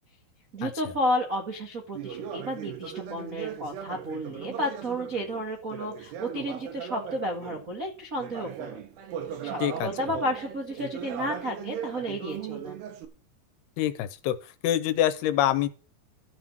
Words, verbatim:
দ্রুত আচ্ছা। ফল, অবিশ্বাস্য প্রতিশ্রুতি বা নির্দিষ্ট পণ্যের কথা বললে বা ধরুন যে এ ধরনের কোনো অতিরঞ্জিত শব্দ ব্যবহার করলে একটু সন্দেহ করুন। ঠিক আছে। সতর্কতা বা পার্শ্ব প্রতিক্রিয়া যদি না থাকে তাহলে এড়িয়ে চলুন। ঠিক আছে। তো কেউ যদি আসলে বা আমি